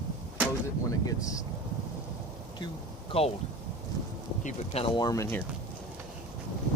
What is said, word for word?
Close it when it gets too cold. Keep it kind of warm in here.